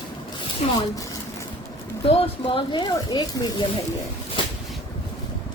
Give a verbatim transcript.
Small, दो small है और एक मीडियम है ये।